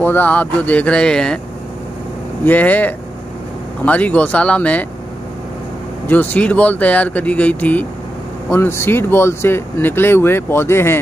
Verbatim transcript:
पौधा आप जो देख रहे हैं यह है हमारी गौशाला में जो सीड बॉल तैयार करी गई थी, उन सीड बॉल से निकले हुए पौधे हैं।